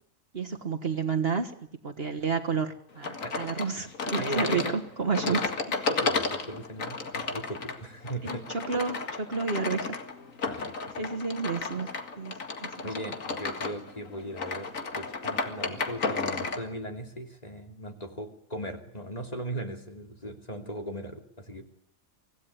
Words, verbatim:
Y eso es como que le mandás y tipo te le da color a- al arroz. Qué rico, como ayuda. Choclo, choclo y arveja. Sí, sí, sí, le decimos. Oye, yo creo que voy a ir a ver, de hecho, estamos hablando mucho con esto de milanesa y se me antojó comer. No, no solo milanesa, se, se me antojó comer algo. Así que